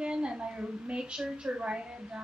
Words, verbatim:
And I make sure to write it down.